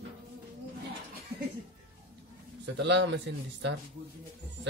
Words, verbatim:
Setelah mesin di start,